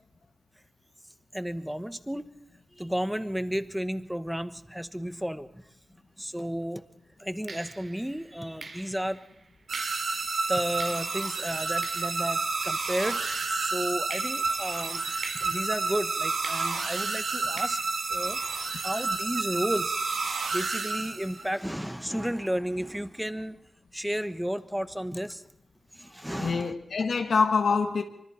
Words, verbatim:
And in government school, the government mandate training programs has to be followed. So I think, as for me, uh, these are the things uh, that that are compared. So I think um, these are good. Like, and I would like to ask uh, how these roles basically impact student learning. If you can share your thoughts on this. Eh, as I talk about it